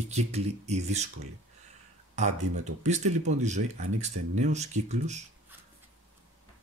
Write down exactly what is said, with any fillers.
οι κύκλοι οι δύσκολοι. Αντιμετωπίστε λοιπόν τη ζωή, ανοίξτε νέους κύκλους